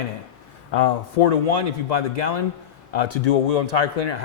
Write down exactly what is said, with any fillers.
it. Uh, four to one if you buy the gallon uh, to do a wheel and tire cleaner.